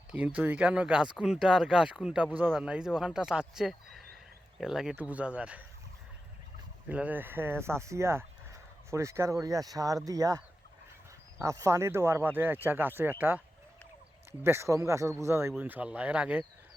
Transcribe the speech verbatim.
কিন্তু এখানে গাছ কোনটা আর ঘাস কোনটা বোঝা যায় না। এই যে ওখানটা চাচ্ছে এর লাগে একটু বোঝা যায়। পিলারে চাষিয়া পরিষ্কার করিয়া সার দিয়া আর পানি দেওয়ার বাদে আচ্ছা গাছে একটা বেশ কম গাছের বোঝা যাইব ইনশাল্লাহ। এর আগে